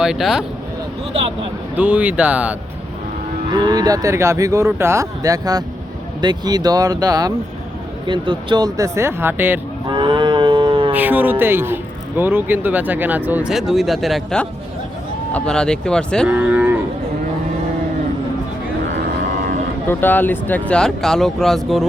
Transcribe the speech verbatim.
কয়টা? দুই দাঁত। দুই দাঁতের গাভী গরুটা দেখা দেখি দরদাম কিন্তু চলতেছে হাটের শুরুতেই। গরু কিন্তু বেচা কেনা চলছে। দুই দাঁতের একটা আপনারা দেখতে পাচ্ছেন। টোটাল স্ট্রাকচার কালো ক্রস গরু।